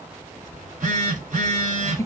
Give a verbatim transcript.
(no speech)